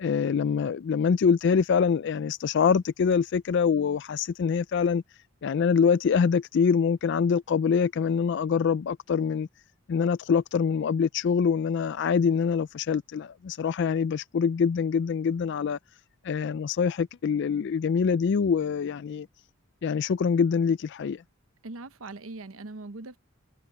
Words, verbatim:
آآ لمّا لمّا أنتِ قُلتيها لي فعلًا يعني استشعرت كده الفكرة و وحسّيت إن هي فعلًا يعني أنا دلوقتي أهدى كتير، ممكن عندي القابلية كمان إن أنا أجرّب أكتر من إن أنا أدخل أكتر من مقابلة شغل، وإن أنا عادي إن أنا لو فشلت، لأ بصراحة يعني باشكرِك جدًا، جدًا، جدًا على آآ نصايحِك ال ال الجميلة دي، ويعني يعني شكرًا جدًا ليكِ الحقيقة. العفو على إيه، يعني أنا موجودة